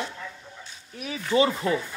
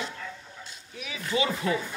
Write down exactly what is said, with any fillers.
এই দৈর্ঘ্য